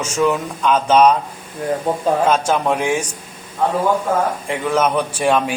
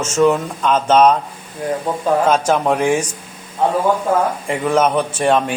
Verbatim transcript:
রসুন, আদা, কাঁচামরিচ এগুলা হচ্ছে আমি